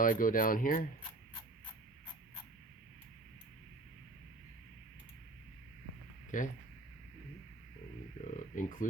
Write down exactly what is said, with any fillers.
I go down here. Okay. Go include.